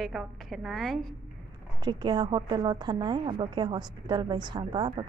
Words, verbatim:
Check out khenai trike hotel o thanai abo ke hospital bai saba